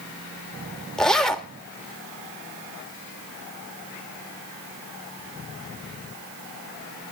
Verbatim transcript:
(no speech)